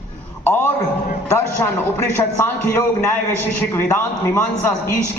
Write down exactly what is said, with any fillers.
और दर्शन, उपनिषद, सांख्य, योग, न्याय, वैशेषिक, वेदांत, मीमांसा, ईश